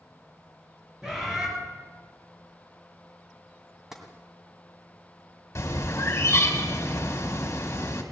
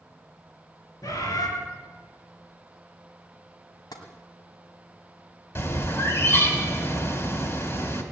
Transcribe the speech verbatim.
(no speech)